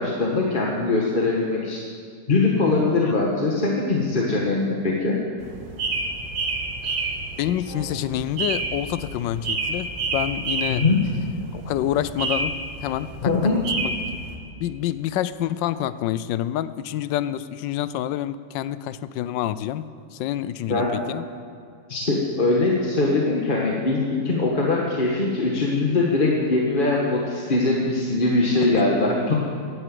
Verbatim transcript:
Başlarında kendini gösterebilmek için. Düdük olabilir bence. Senin ikinci seçeneğin ne peki? Benim ikinci seçeneğim de olta takımı öncelikle. Ben Hı yine hı. o kadar uğraşmadan hemen tak tak tutmak bir, bir birkaç gün falan konaklamayı düşünüyorum ben. Üçüncüden de, üçüncüden sonra da benim kendi kaçma planımı anlatacağım. Senin üçüncü ne Ya peki? şey, öyle söyledin ki hani ilk ikin o kadar keyifli ki üçüncüde direkt gemi veya bot isteyecekmişsin gibi bir şey geldi aklıma.